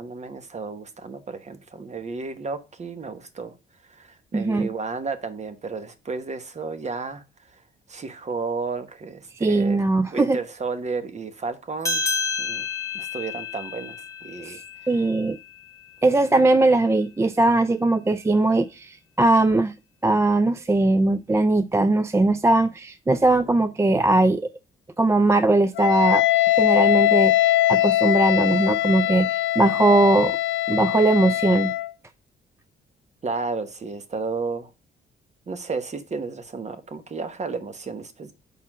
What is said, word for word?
no me han estado gustando, por ejemplo. Me vi Loki, me gustó. Me vi Ujú. Wanda también, pero después de eso ya She-Hulk, Sí, este, no. Winter Soldier y Falcon mm, no estuvieron tan buenas. Y Sí, esas también me las vi y estaban así como que sí, muy, am, ah, no sé, muy planitas, no sé, no estaban, no estaban como que hay, como Marvel estaba generalmente acostumbrándonos, ¿no? Como que bajó, bajó la emoción. claro, sí, he estado, no sé, sí tienes razón, ¿no? Como que ya baja la emoción después.